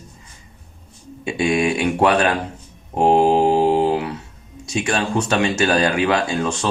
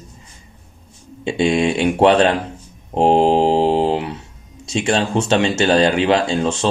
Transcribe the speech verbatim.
eh, encuadran o sí quedan justamente la de arriba en los ojos.